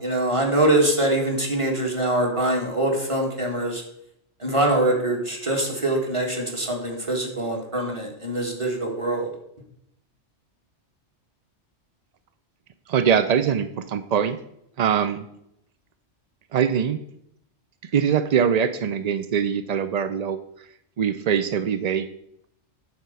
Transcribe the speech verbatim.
You know, I noticed that even teenagers now are buying old film cameras and vinyl records just to feel a connection to something physical and permanent in this digital world. Oh yeah, that is an important point. Um, I think it is a clear reaction against the digital overload we face every day.